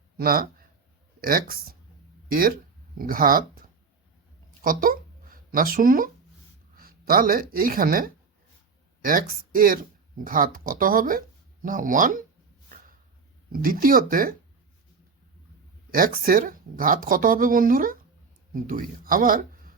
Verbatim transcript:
না এক্স এর ঘাত কত না শূন্য। তাহলে এইখানে এক্স এর ঘাত কত হবে না ওয়ান। দ্বিতীয়তে এক্স এর ঘাত কত হবে বন্ধুরা দুই। আবার